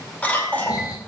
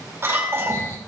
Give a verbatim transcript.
(no speech)